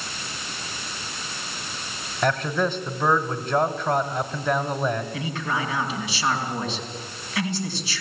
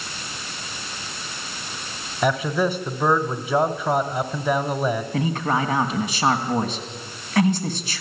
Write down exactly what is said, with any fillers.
After this, the bird would jog-trot up and down the ledge. Then he cried out in a sharp voice, "And is this true?